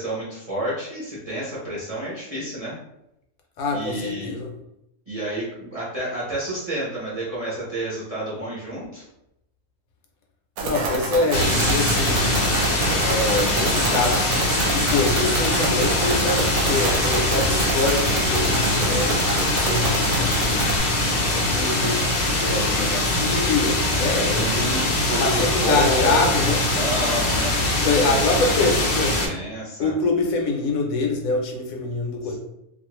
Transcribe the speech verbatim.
Pressão muito forte e se tem essa pressão é difícil, né. Ah, com E certeza. e aí até até sustenta, mas daí começa a ter resultado ruim junto. Não, pois é, e assim, eh, nesse caso específico eu pensei também, cara, porque a a psicóloga eh, e estava engajado, né, foi a própria coisa, Diferença. o clube feminino deles, né, o time feminino do